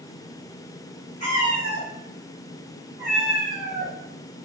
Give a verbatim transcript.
(no speech)